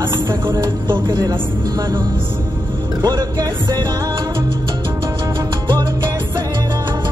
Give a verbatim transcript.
hasta con el toque de las manos. ¿Por qué será?